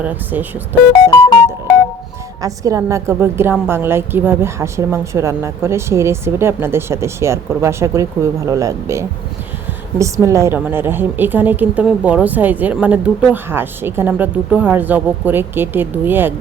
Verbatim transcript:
রাখছে, সুস্থ রাখছে, আলহামদুলিল্লাহ। আজকে রান্না করব গ্রাম বাংলায় কিভাবে হাঁসের মাংস রান্না করে, সেই রেসিপিটা আপনাদের সাথে শেয়ার করব। আশা করি খুবই ভালো লাগবে। বিসমিল্লাহির রহমানির রহিম। এখানে কিন্তু আমি বড় সাইজের মানে দুটো হাঁস, এখানে আমরা দুটো হাঁস জব করে কেটে ধুয়ে